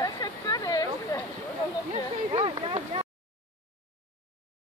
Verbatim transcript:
That's finished. Okay. Okay. Yeah, yeah, yeah.